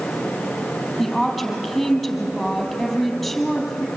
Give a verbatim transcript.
The otter came to the bog every two or three